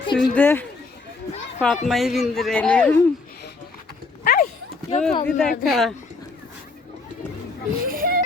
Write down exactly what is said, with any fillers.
Şimdi Fatma'yı bindirelim. Ay, dur bir dakika.